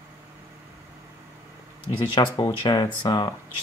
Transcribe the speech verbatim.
И сейчас получается